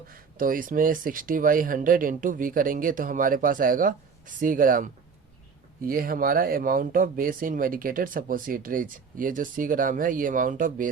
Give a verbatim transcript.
तो इसमें sixty by hundred into we करेंगे तो हमारे पास आएगा सी ग्राम। ये हमारा amount of base in medicated suppositories, ये जो सी ग्राम है ये अमाउंट ऑफ बेस